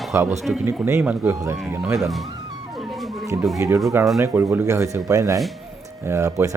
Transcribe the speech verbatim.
খোৱা বস্তুখিনি কোনেই ইমানকৈ সজাই থাকে নহয় জানো কিন্তু ভিডিঅ'টোৰ কাৰণে কৰিবলগীয়া হৈছে উপায় নাই পইচা